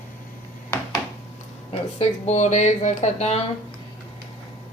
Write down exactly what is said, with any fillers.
Six boiled eggs I cut down.